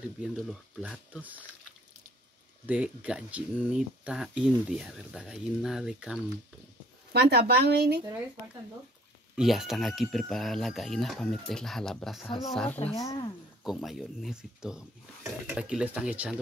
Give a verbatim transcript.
Viendo los platos de gallinita india, ¿verdad? Gallina de campo. ¿Cuántas van, Leini? Tres, faltan dos. Y ya están aquí preparadas las gallinas para meterlas a las brasas, asarlas con mayonesa y todo. Aquí le están echando